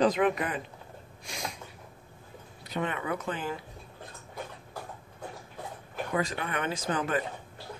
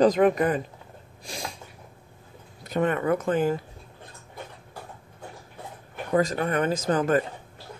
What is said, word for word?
Feels real good. It's coming out real clean. Of course, it don't have any smell, but